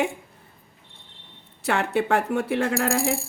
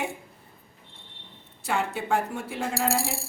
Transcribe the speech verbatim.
चार ते पाच मोती लागणार आहेत.